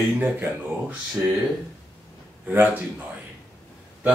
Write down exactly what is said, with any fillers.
এই না কেন সে রাজি নয়।